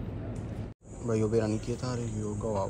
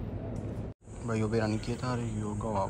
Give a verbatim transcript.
भाइयों पे रन किया था। अरे योगा